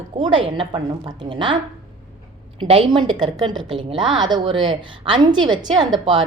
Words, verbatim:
கூட என்ன பண்ணணும் பார்த்தீங்கன்னா, டைமண்டு கற்கண்டு இருக்கு இல்லைங்களா, அதை ஒரு அஞ்சு வச்சு அந்த பா